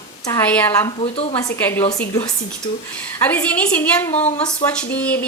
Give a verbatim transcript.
cahaya lampu itu masih kayak glossy-glossy gitu. Habis ini Cynthia mau nge-swatch di